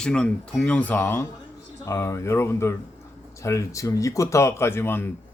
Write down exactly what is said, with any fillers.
보시는 동영상 아, 여러분들 잘 지금 이코타까지만